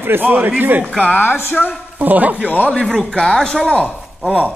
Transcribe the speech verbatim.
Ó, livro aqui, caixa. Ó. Aqui, ó, livro caixa, olha lá, ó. Olha lá.